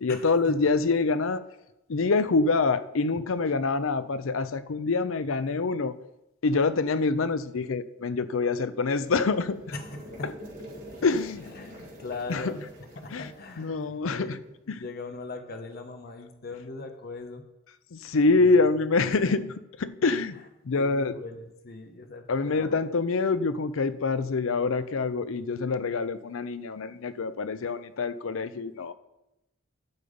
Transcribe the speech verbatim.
Y yo todos los días iba y ganaba, iba y jugaba y nunca me ganaba nada, parce. Hasta que un día me gané uno y yo lo tenía en mis manos y dije, ven, ¿yo qué voy a hacer con esto? Claro. No. Llega uno a la casa y la mamá, ¿y usted dónde sacó eso? Sí, a mí me... yo... Sí, a mí me dio tanto miedo, yo como que, ay, parce, ¿y ahora qué hago? Y yo se lo regalé a una niña, una niña que me parecía bonita del colegio y no.